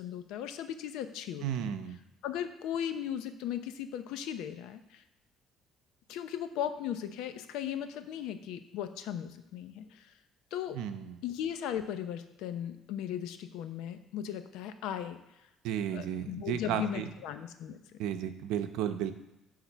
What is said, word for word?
पसंद होता है और सभी चीज़ें अच्छी होती हैं। हुँ। अगर कोई म्यूज़िक तुम्हें किसी पल खुशी दे रहा है, क्योंकि वो पॉप म्यूज़िक है, इसका ये मतलब नहीं है कि वो अच्छा म्यूज़िक नहीं है। तो हुँ। ये सारे परिवर्तन मेरे दृष्टिकोण में मुझे लगता है आए जी, अ, जी। वो जी, जब भी मैं काफ़ी गाने सुनने से। जी, जी। बिल्कुल, बिल